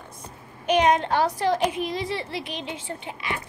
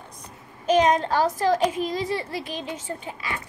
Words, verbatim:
And also, if you use it, the gator soap to activate.